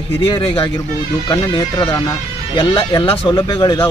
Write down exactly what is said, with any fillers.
ಹಿರಿಯರಿಗಾಗಿರ್ಬೋದು ಕಣ್ಣು ನೇತ್ರದಾನ ಎಲ್ಲ ಎಲ್ಲ ಸೌಲಭ್ಯಗಳಿದಾವೆ.